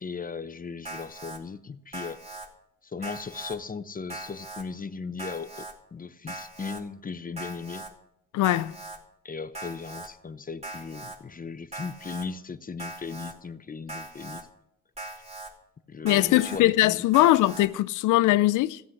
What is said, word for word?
et heu, je vais je vais lancer la musique et puis, heu, sûrement sur soixante, heu, soixante musiques, il me dit, heu, oh, d'office une que je vais bien aimer Ouais. et après généralement c'est comme ça et puis je je je fais une playlist, tu sais, d'une playlist, d'une playlist, d'une playlist. Je Mais est-ce que je tu fais tourne ça souvent? Genre tu écoutes souvent de la musique?